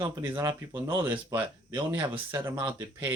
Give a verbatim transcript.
companies, a lot of people know this, but they only have a set amount they pay